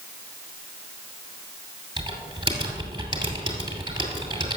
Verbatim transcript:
(no speech)